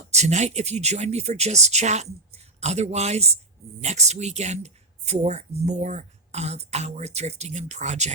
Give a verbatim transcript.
tonight if you join me for Just Chatting. Otherwise, next weekend for more of our Thrifting and Project